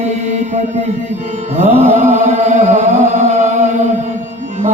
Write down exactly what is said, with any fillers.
पति